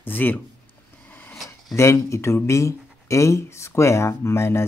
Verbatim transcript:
zero. Then it will be a square minus